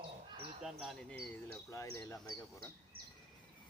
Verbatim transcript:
இதுதான் நான் இனி இதில் பிளாயில் எல்லாம் வைக்க போகிறேன்.